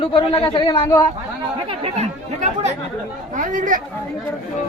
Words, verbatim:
करू नका सगळे मागवा.